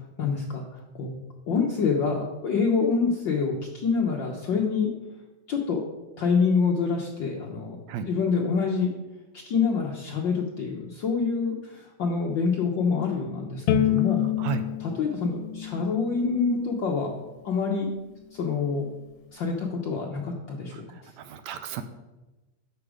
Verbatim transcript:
なんですか、こう、音声が英語音声を聞きながら、それにちょっとタイミングをずらして、あの、はい。自分で同じ聞きながら喋るっていう、そういうあの勉強法もあるようなんですけれども、はい。例えばそのシャドーイングとかはあまりその、されたことはなかったでしょうか？あ、もうたくさん